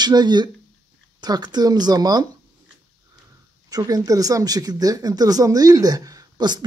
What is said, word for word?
İçine taktığım zaman çok enteresan bir şekilde, enteresan değil de basit bir